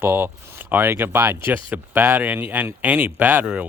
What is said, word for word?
full, or you can buy just the battery, and, and any battery